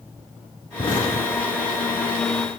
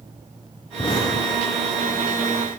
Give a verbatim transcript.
(no speech)